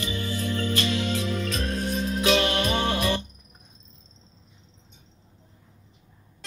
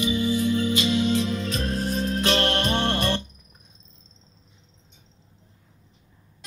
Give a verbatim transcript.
(no speech)